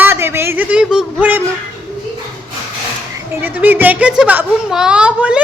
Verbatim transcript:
দেবে। এই যে তুমি বুক ভরে মুখ, এই যে তুমি দেখেছো বাবু মা বলে